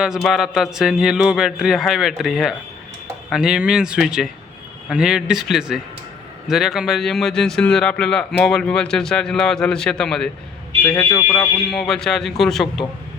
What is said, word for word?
आज बारा तास आहे. हे लो बॅटरी हाय बॅटरी ह्या आणि हे मेन स्विच आहे आणि हे डिस्प्लेच आहे. जर एखाद्या इमर्जन्सीला जर आपल्याला मोबाईल बिबाईलचं चार्जिंग लावायचं झालं शेतामध्ये तर ह्याच्यावर आपण मोबाईल चार्जिंग करू शकतो.